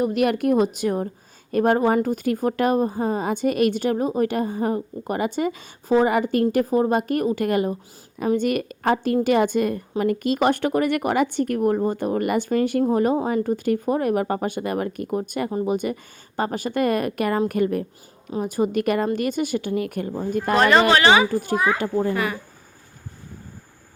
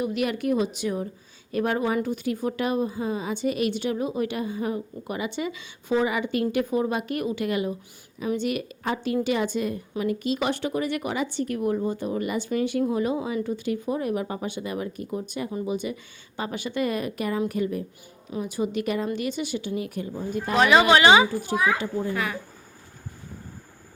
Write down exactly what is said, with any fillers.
অবধি আর কি হচ্ছে ওর। এবার ওয়ান টু থ্রি ফোরটা আছে এইচ ডাব্লিউ, ওইটা করাচ্ছে। ফোর আর তিনটে ফোর বাকি, উঠে গেল। আমি যে আর তিনটে আছে, মানে কি কষ্ট করে যে করাচ্ছি কি বলবো। তো ওর লাস্ট ফিনিশিং হলো ওয়ান টু থ্রি ফোর। এবার পাপার সাথে আবার কি করছে, এখন বলছে পাপার সাথে ক্যারাম খেলবে, ছদ্দি ক্যারাম দিয়েছে সেটা নিয়ে খেলবো। আমি যে তার ওয়ান টু থ্রি ফোরটা পড়ে না।